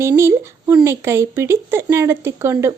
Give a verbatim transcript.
எனில் உன்னை கைப்பிடித்து நடத்தி கொண்டு